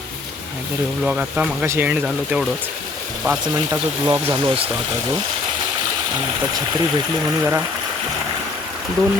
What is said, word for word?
नाहीतर ब्लॉग आता मगाशी एंड झालो तेवढंच पाच मिनटाचा ब्लॉग झालो असतो आता तो. आणि आता छत्री भेटली म्हणून जरा दोन